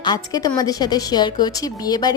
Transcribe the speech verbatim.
আজকে তোমাদের সাথে শেয়ার করছি বিয়ে বাড়ি